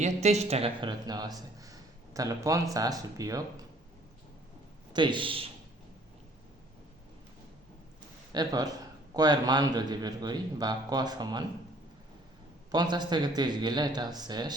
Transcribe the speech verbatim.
তেইশ টাকা ফেরত নেওয়া আছে, তাহলে পঞ্চাশ বিয়োগ তেইশ। এরপর কয়ের মান যদি বের করি বা ক সমান পঞ্চাশ থেকে তেইশ গেলে এটা হচ্ছে